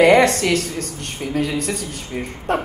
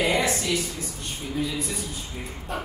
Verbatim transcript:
merece esse, esse desfecho, merecia esse desfecho.